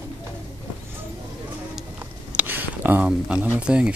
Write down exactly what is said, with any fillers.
Um, another thing, if